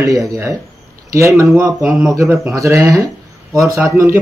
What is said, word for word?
लिया गया है। टीआई मनगुआ मौके पर पहुंच रहे हैं और साथ में उनके